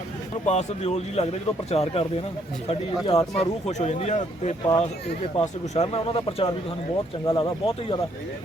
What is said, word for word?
ਪਾਸ ਦਿਓ ਜੀ ਲੱਗਦਾ ਜਦੋਂ ਪ੍ਰਚਾਰ ਕਰਦੇ ਆ ਨਾ ਸਾਡੀ ਜਿਹੜੀ ਆਤਮਾ ਰੂਹ ਖੁਸ਼ ਹੋ ਜਾਂਦੀ ਆ ਤੇ ਪਾਸ ਇਹ ਪਾਸ ਗੁਸ਼ਰਨ ਆ ਉਹਨਾਂ ਦਾ ਪ੍ਰਚਾਰ ਵੀ ਸਾਨੂੰ ਬਹੁਤ ਚੰਗਾ ਲੱਗਦਾ ਬਹੁਤ ਹੀ ਜ਼ਿਆਦਾ